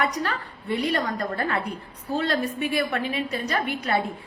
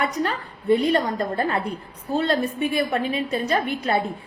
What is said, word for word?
ஆச்சுன்னா வெளியில வந்தவுடன் அடி. ஸ்கூல்ல மிஸ்பிஹேவ் பண்ணினேன்னு தெரிஞ்சா வீட்டுல அடி.